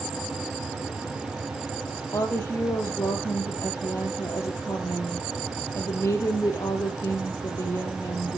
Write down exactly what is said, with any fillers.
All the heroes welcomed Atalanta as a comrade, and the maiden did all the things that the young men